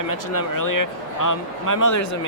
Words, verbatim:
I mentioned them earlier. Um, my mother's amazing.